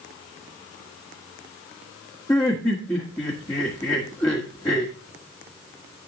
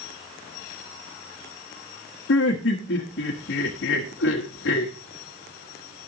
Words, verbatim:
(no speech)